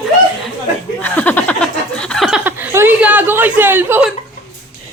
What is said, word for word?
Uy, gago ko yung cellphone.